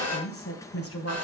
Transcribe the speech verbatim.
Yes, said Mister Welch.